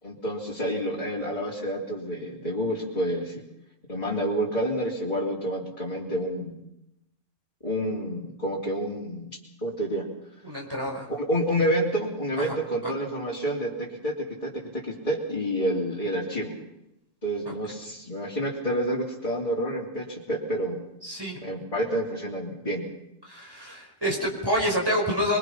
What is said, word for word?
Entonces ahí lo, a la base de datos de, de Google se puede decir. Lo manda a Google Calendar y se guarda automáticamente un, un como que un, ¿cómo te diría? Una entrada. Un, un, un evento, un evento ajá, con toda la información de txt, txt, txt, txt y el, y el archivo. Entonces, okay. nos, me imagino que tal vez algo te está dando error en P H P, pero sí. en Python funciona bien. Este, oye, Santiago, pues no has dado